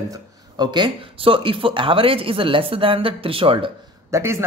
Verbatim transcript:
Okay, so if average is less than the threshold, that is